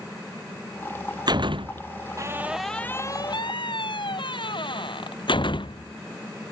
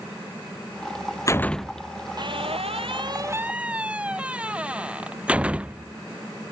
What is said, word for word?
(no speech)